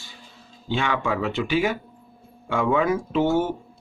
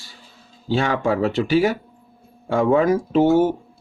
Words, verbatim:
यहाँ पर बच्चों, ठीक है, वन टू